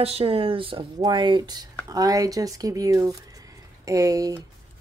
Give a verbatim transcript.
brushes of white. I just give you a